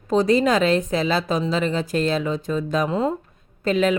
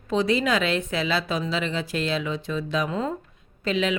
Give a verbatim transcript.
పుదీనా రైస్ ఎలా తొందరగా చేయాలో చూద్దాము. పిల్లలు